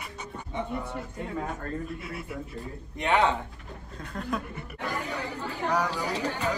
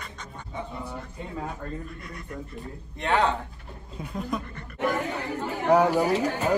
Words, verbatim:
Uh, hey Matt, are you gonna be doing seventh period? Yeah. uh, Lily?